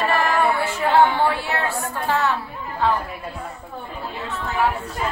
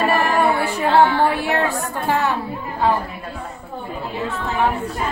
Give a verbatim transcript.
No, we should have more years to come. Oh, years to come.